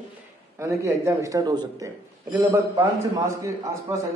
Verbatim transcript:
यानी कि exam start हो सकते हैं। लगभग पाँच छह मास के आसपास